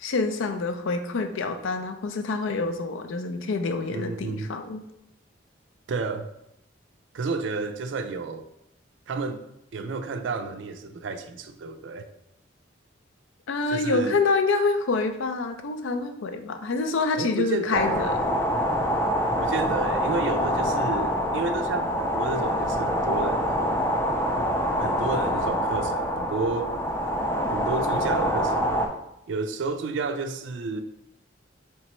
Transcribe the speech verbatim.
线上的回馈表单啊，或是它会有什么，就是你可以留言的地嗯，方。对啊。可是我觉得就算有，他们有没有看到呢？你也是不太清楚，对不对？就呃，有看到是应该会回吧，通常会回吧，还是说它其实就是不不见得开着？欸，不见得欸，因为有的就是因为都像很多那种，就是很多人很多人那种课程，很多很多助教的课程，有的时候助教就是